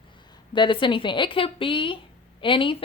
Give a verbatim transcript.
that it's anything. It could be anything.